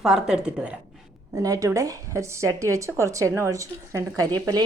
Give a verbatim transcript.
വറുത്തെടുത്തിട്ട് വരാം. അതിനായിട്ട് ഇവിടെ ഒരു ചട്ടി വെച്ച് കുറച്ച് എണ്ണ ഒഴിച്ച് രണ്ട് കരിവേപ്പിലയും